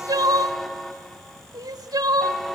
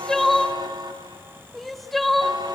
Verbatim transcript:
(no speech)